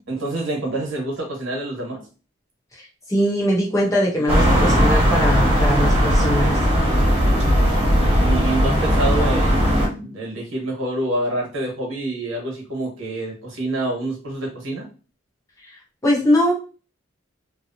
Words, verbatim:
Entonces, ¿le encontraste el gusto a cocinarle a los demás? Sí, me di cuenta de que me gusta cocinar para, para más personas. ¿Y no has pensado en elegir mejor o agarrarte de hobby algo así como que de cocina o unos cursos de cocina? Pues no,